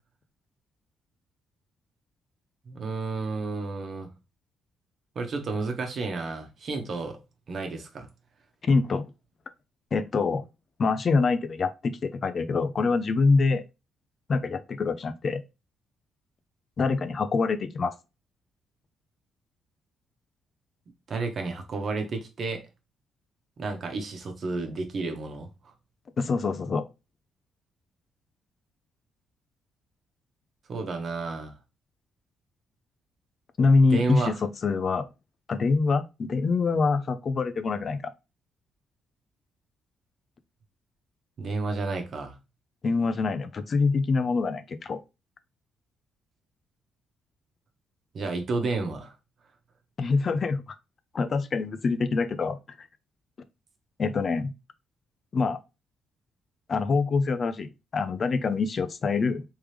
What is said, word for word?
うーん。これちょっと難しいな。ヒントないですか？ヒント。えっと、まあ、足がないけどやってきてって書いてあるけど、これは自分でなんかやってくるわけじゃなくて、誰かに運ばれてきます。誰かに運ばれてきて、なんか意思疎通できるもの。そうそうそうそそうだな。う。ちなみに意電話。思疎通は、あ、電話電話は運ばれてこなくないか。電話じゃないか。電話じゃないね。物理的なものだね、結構。じゃあ糸電話。えっとね、まあ、確かに物理的だけど、えっとね、まあ、あの方向性は正しい。あの、誰かの意思を伝える